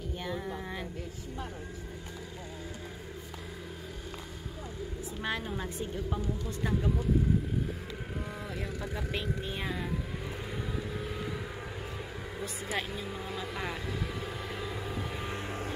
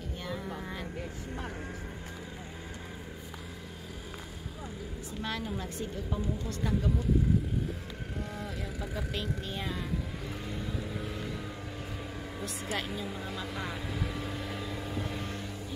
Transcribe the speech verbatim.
Ayan. Si Manong nagsigil pamuhos ng gamot. Oh, yung pagka-paint niya. Husgain yung mga mata.